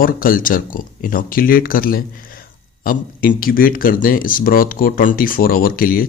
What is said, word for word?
और कल्चर को इनॉक्यूलेट कर लें। अब इंक्यूबेट कर दें इस ब्रॉथ को चौबीस आवर के लिए